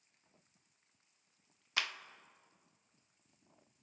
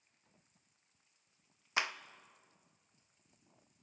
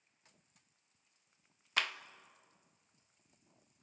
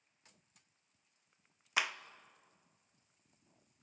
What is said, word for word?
(no speech)